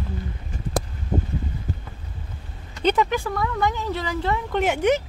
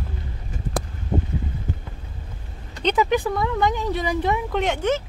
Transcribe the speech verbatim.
Ih, tapi semalam banyak yang jualan-jualan kuliah, Dik.